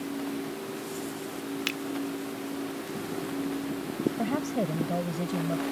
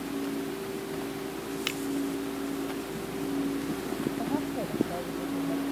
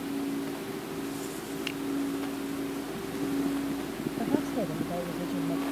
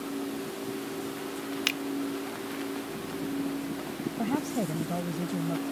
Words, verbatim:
Perhaps hidden by residual